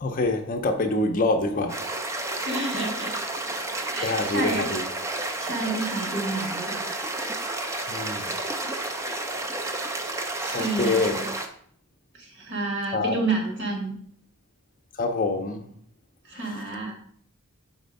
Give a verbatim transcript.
โอเคงั้นกลับไปดูอีกรอบดีกว่าไปหาดูใช่ดีใช่ค่ะดูหนังอืมโอเคดีค่ะครัไปดูหนับงกันครับผมค่ะ